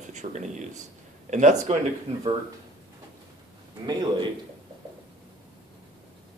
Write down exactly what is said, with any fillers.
which we're going to use. And that's going to convert Melee